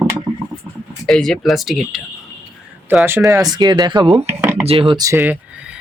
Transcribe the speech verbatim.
এই যে প্লাস্টিকেরটা। তো আসলে আজকে দেখাবো যে হচ্ছে